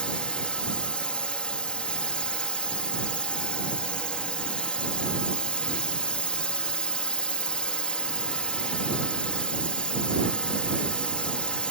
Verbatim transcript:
(no speech)